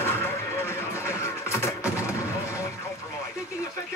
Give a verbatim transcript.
Taking effect.